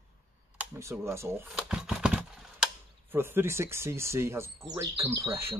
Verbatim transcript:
Let me see what that's off. For a thirty-six C C, has great compression.